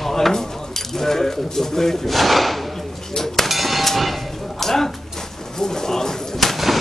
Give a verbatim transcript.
Thank you.